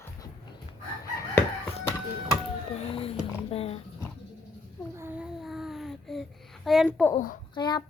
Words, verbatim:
Ayan po, oh. Kaya